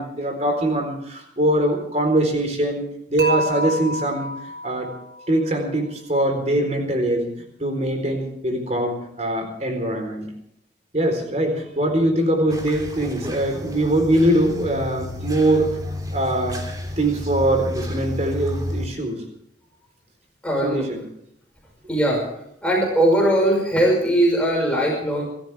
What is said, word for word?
they are talking on over a conversation. They are suggesting some uh, tricks and tips for their mental health to maintain very calm uh, environment. Yes, right. What do you think about these things? Uh, we would we need uh, more uh, things for this mental health issues Uh, solution. yeah, and overall, health is a lifelong